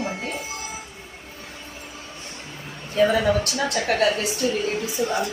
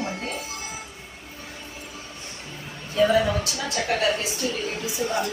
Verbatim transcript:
ఎవరైనా వచ్చినా చక్కగా గెస్ట్ రిలేటివ్స్ వాళ్ళు